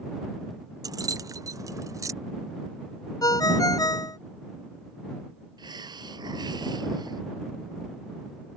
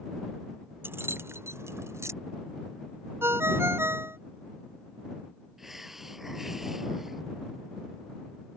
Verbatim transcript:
(no speech)